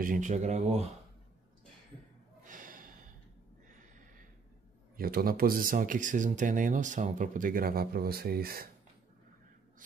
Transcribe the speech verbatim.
A gente já gravou. E eu tô na posição aqui que vocês não têm nem noção pra poder gravar pra vocês.